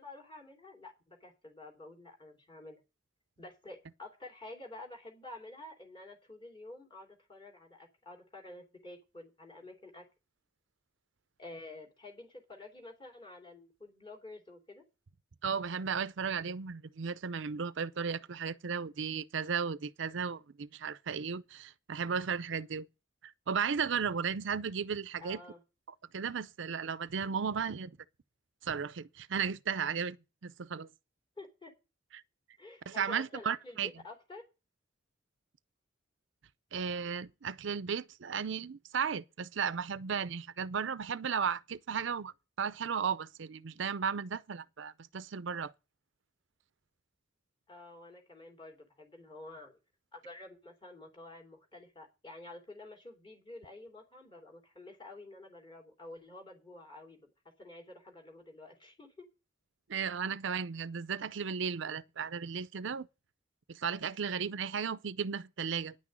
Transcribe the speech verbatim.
اروح اعملها، لا بكسل بقى، بقول لا انا مش هعملها. بس اكتر حاجه بقى بحب اعملها ان انا طول اليوم اقعد اتفرج على اكل، اقعد اتفرج على ناس بتاكل، على اماكن اكل. أه بتحبي انت تتفرجي مثلا على الفود بلوجرز وكده؟ اه، بحب اوي اتفرج عليهم من الريفيوهات لما بيعملوها بقى، بيفضلوا ياكلوا حاجات كده، ودي كذا ودي كذا ودي مش عارفه ايه. بحب اوي اتفرج على الحاجات دي، وببقى عايزه اجرب والله. يعني ساعات بجيب الحاجات اه. كده، بس لا، لو بديها لماما بقى هي تتصرف. يعني انا جبتها عجبتني بس خلاص. بس تحبي عملت اصلا مره اكل البيت حاجه. اكتر؟ آه، اكل البيت يعني ساعات، بس لا بحب يعني حاجات بره. بحب لو عكيت في حاجه وطلعت حلوه، اه بس يعني مش دايما بعمل ده، فلا ب- بستسهل بره أكتر. اه، وانا كمان برضو بحب اللي هو اجرب مثلا مطاعم مختلفة، يعني على طول لما اشوف فيديو لاي مطعم ببقى متحمسة قوي ان انا اجربه، او اللي هو بجوع قوي ببقى حاسة اني عايزة اروح اجربه دلوقتي. ايوه، انا كمان بجد، بالذات اكل بالليل بقى، ده تبقى قاعده بالليل كده، بيطلع لك اكل غريب من اي حاجه، وفي جبنه في الثلاجه.